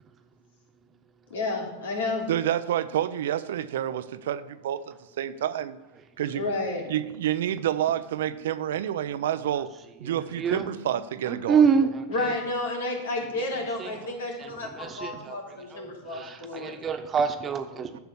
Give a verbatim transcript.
Yeah, I have. So that's why I told you yesterday, Tara, was to try to do both at the same time. Because you, right. you you need the logs to make timber anyway. You might as well do a few timber slots to get it going. Mm-hmm. Right, no, and I, I did. I don't, I think I still have one timber slots. I got to go to Costco because